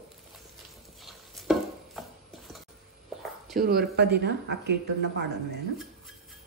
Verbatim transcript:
ಚೂರು ಒರ್ಪದಿನ ಅಕ್ಕಿ ಹಿಟ್ಟನ್ನು ಮಾಡೋಣ ನಾನು